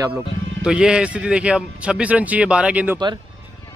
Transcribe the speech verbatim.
आप लोग। तो ये है स्थिति, देखिए अब छब्बीस रन चाहिए बारह गेंदों पर।